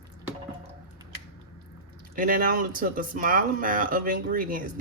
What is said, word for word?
And then I only took a small amount of ingredients.